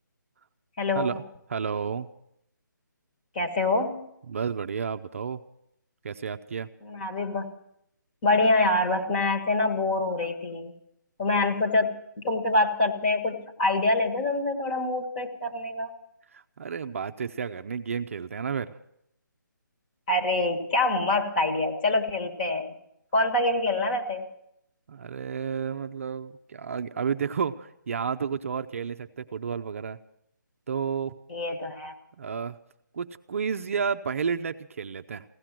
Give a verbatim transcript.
Hello. Hello. Hello. कैसे हो? बस बढ़िया, आप बताओ। कैसे याद किया? मैं भी ब- बढ़िया यार, बस मैं ऐसे ना बोर हो रही थी, तो मैंने सोचा तुमसे बात करते हैं, कुछ आइडिया लेते हैं तुमसे थोड़ा मूड फ्रेश करने का। अरे बातचीत क्या करनी, गेम खेलते हैं ना फिर। अरे क्या मस्त आइडिया है, चलो खेलते हैं। कौन सा गेम खेलना है वैसे? अरे मतलब क्या, अभी देखो, यहाँ तो कुछ और खेल नहीं सकते फुटबॉल वगैरह। तो ये तो है। अ, कुछ क्विज या पहेली टाइप की खेल लेते हैं।